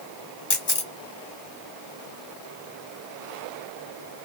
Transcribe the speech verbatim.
(no speech)